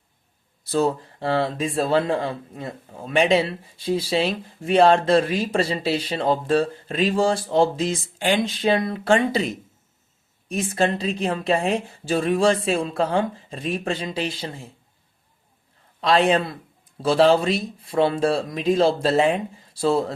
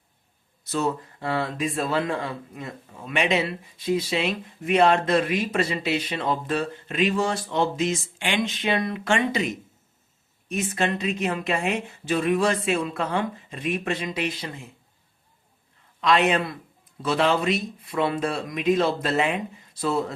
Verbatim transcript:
So uh, this one uh, maiden, she is saying, we are the representation of the rivers of this ancient country. इस country की हम क्या है, जो reverse है उनका हम रिप्रेजेंटेशन है. I am Godavari from the middle of the land. So